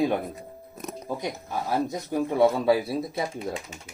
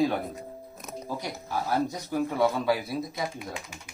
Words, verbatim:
login. Okay, I am just going to log on by using the cat user account here.